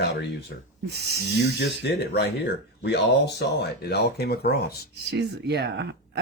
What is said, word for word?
powder user. You just did it right here. We all saw it. It all came across. She's, yeah.